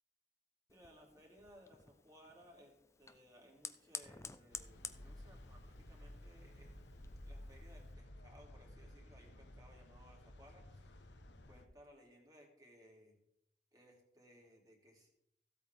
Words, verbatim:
Mira, en la feria de la Zapuara este, hay mucha industria, prácticamente es la feria del pescado, por así decirlo. Hay un pescado llamado la Zapuara. Cuenta la leyenda de que, este, de que